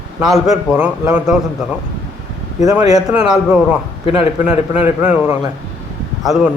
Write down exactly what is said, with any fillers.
நாலு பேர் போகிறோம், லெவன் தௌசண்ட் தரோம். இதை மாதிரி எத்தனை நாலு பேர் வருவோம் பின்னாடி பின்னாடி பின்னாடி பின்னாடி வருவாங்களே, அது ஒரு